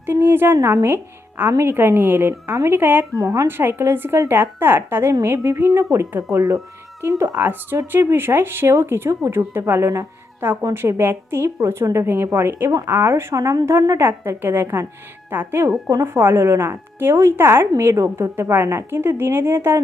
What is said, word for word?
তিনি যার নামে আমেরিকায় নিয়ে এলেন। আমেরিকায় এক মহান সাইকোলজিক্যাল ডাক্তার তাদের মেয়ের বিভিন্ন পরীক্ষা করলো, কিন্তু আশ্চর্যের বিষয় সেও কিছু বুঝে উঠতে পারল না। তখন সে ব্যক্তি প্রচণ্ড ভেঙে পড়ে এবং আরও স্বনামধন্য ডাক্তারকে দেখান, তাতেও কোনো ফল হলো না। কেউই তার মেয়ের রোগ ধরতে পারে না। কিন্তু দিনে দিনে তার